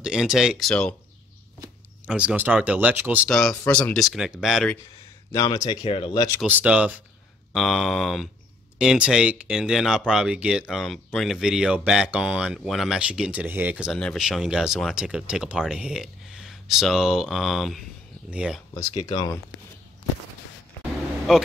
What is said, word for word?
the intake. So I'm just gonna start with the electrical stuff. First, I'm gonna disconnect the battery. Now I'm gonna take care of the electrical stuff, um, intake, and then I'll probably get um, bring the video back on when I'm actually getting to the head, because I never shown you guys when I take a take apart a head. So um, yeah, let's get going.